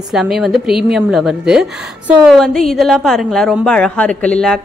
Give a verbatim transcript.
எல்லாமே வந்து பிரீமியம்ல வருது. ஸோ வந்து இதெல்லாம் பாருங்களேன், ரொம்ப அழகா இருக்கு. லிலாக்